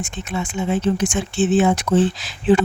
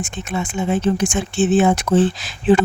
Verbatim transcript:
इसकी क्लास लगाई क्योंकि सर की भी आज कोई यूट्यूब